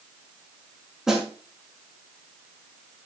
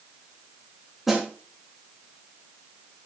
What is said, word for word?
(no speech)